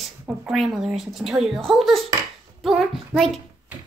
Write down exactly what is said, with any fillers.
or grandmother or something tell you to hold the spoon like